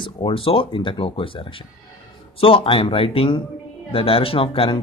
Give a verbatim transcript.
is also in the clockwise direction. So I am writing the direction of current